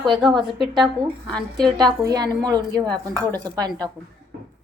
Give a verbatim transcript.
गव्हाचं पीठ टाकू आणि तीळ टाकू हे आणि मळून घेऊया आपण थोडंसं पाणी टाकून.